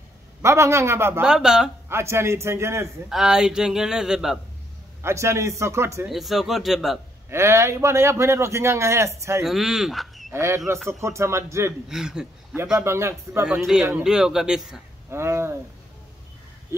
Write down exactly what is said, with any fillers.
Baba nganga baba. Baba. Acha niitengeneze. Ah, itengeneze baba. Acha ni isokote. Isokote baba. Eh, bwana yapo inaitwa Kinganga hairstyle. Mm. Eh, tunasokota madredi. Ya baba nganga, si baba Kinganga. Ndio, ndio kabisa. Eh.